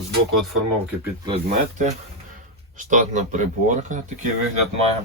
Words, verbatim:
Збоку від формовки під предмети, штатна приборка, такий вигляд має.